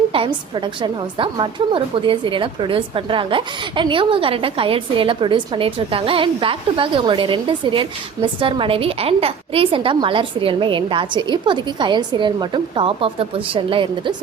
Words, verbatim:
Times production house தான் மற்றும் ஒரு புதிய சீரியலை ப்ரொடியூஸ் பண்ணுறாங்க. அண்ட் இவங்க கரெக்டாக கயல் சீரியலை ப்ரொடியூஸ் பண்ணிட்டு இருக்காங்க. அண்ட் பேக் டு பேக் இவங்களுடைய ரெண்டு சீரியல் மிஸ்டர் மனைவி அண்ட் ரீசெண்டாக மலர் சீரியலுமே எண்ட் ஆச்சு. இப்போதைக்கு கயல் சீரியல் மட்டும் டாப் ஆஃப் த பொசிஷனில் இருந்துட்டு